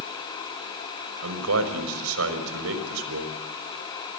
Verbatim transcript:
I'm glad he's decided to make this move.